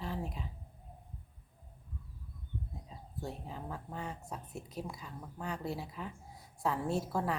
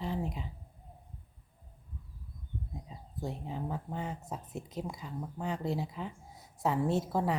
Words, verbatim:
ด้านเลยค่ะนะคะสวยงามมากๆศักดิ์สิทธิ์เข้มขลังมากๆเลยนะคะสันมีดก็หนา